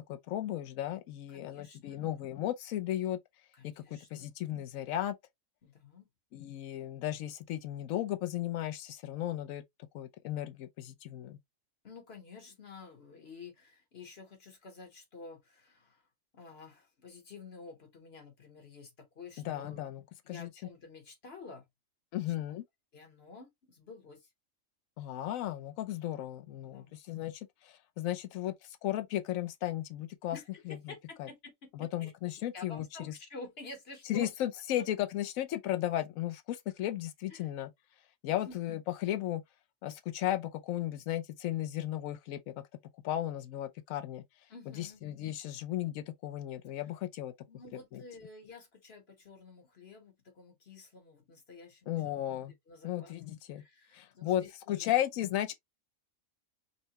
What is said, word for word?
такое пробуешь, да, и оно тебе и Конечно. новые эмоции даёт, и какой-то Конечно. позитивный заряд. Да. И даже если ты этим недолго позанимаешься, всё равно оно даёт такую вот энергию позитивную. Ну, конечно. И ещё хочу сказать, что, а, позитивный опыт у меня, например, есть такой, Да, что да, ну-ка я о скажите. чём-то мечтала мечтала, Мгм. и оно сбылось. А, ну как здорово. Ну, то Да. есть, значит значит, вы вот скоро пекарем станете, будете классный хлеб выпекать. А потом как Я начнёте вам его через сообщу, если через что. соцсети как начнёте продавать, ну, вкусный хлеб действительно. Я вот, э, по хлебу, а, скучаю, по какому-нибудь, знаете, цельнозерновой хлеб. Я как-то покупала, у нас была пекарня. Вот здесь, Мгм. где я щас живу, нигде такого нету. Я бы хотела такой Ну хлеб вот, найти. э, я скучаю по чёрному хлебу, по такому кислому, вот настоящему чёрному О, хлебу на ну вот закваске. видите. Потому что Вот, здесь тоже скучаете, значит